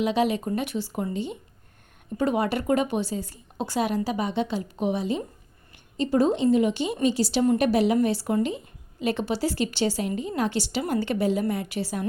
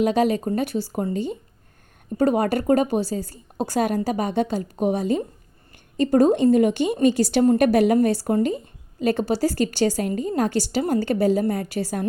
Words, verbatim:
నల్లగా లేకుండా చూసుకోండి. ఇప్పుడు వాటర్ కూడా పోసేసి ఒకసారి అంతా బాగా కలుపుకోవాలి. ఇప్పుడు ఇందులోకి మీకు ఇష్టం ఉంటే బెల్లం వేసుకోండి, లేకపోతే స్కిప్ చేసేయండి. నాకు ఇష్టం, అందుకే బెల్లం యాడ్ చేశాను.